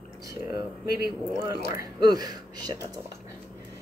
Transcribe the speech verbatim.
two, maybe one more. Ooh, shit, that's a lot.